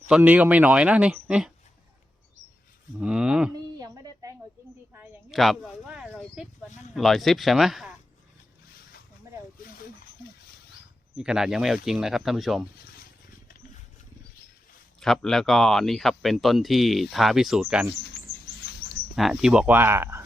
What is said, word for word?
ต้นนี้ก็ไม่น้อยนะนี่นี่อืมนี่ยังไม่ได้แต่งเอาจริงที่ขายอย่างนี้กับลอยว่าลอยซิปวันนั้นลอยซิปใช่ไหมยังไม่ได้เอาจริงจริงนี่ขนาดยังไม่เอาจริงนะครับท่านผู้ชมครับแล้วก็นี่ครับเป็นต้นที่ท้าพิสูจน์กันนะที่บอกว่า